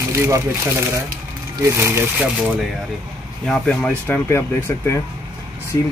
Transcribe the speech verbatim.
मुझे काफ़ी अच्छा लग रहा है। ये देखिए क्या बॉल है यार। यहाँ पे हमारी स्टैम्प पे आप देख सकते हैं सीम